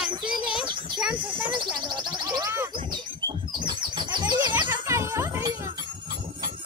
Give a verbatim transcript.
感觉呢，像是在那前头，等会儿。